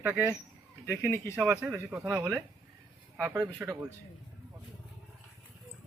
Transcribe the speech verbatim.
এটাকে দেখিনি কী সব আছে, বেশি কথা না বলে তারপরে বিষয়টা বলছি।